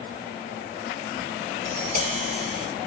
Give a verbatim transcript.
(no speech)